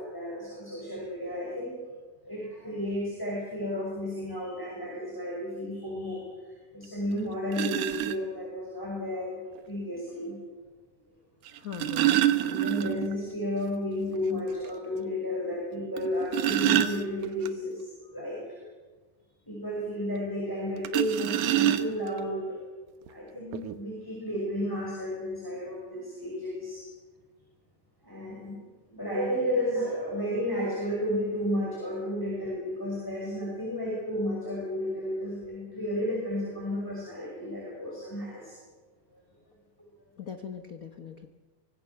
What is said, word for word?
That's through social media. I think it creates that fear of missing out, and that is why we feel FOMO. It's a new modern behavior that was not there previously. And then there is this fear of being too much or too little that people are feeling on a daily basis. Like people feel that they can get too much and too loud. I think we keep labeling ourselves inside of these stages, and but I think it is uh, very natural to be too much or too little because there's nothing like too much or too little. It is it really depends upon the personality that a person has. Definitely, definitely.